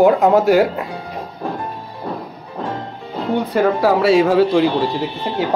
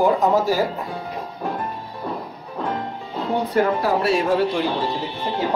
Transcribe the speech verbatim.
পর আমাদের ফুল সেটআপটা আমরা এইভাবে তৈরি করেছি, দেখতেছেন।